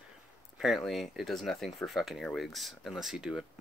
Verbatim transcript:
Apparently, it does nothing for fucking earwigs unless you do it